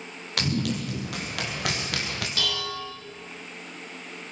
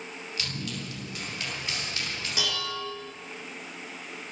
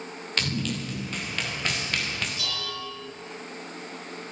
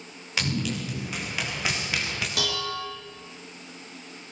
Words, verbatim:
(no speech)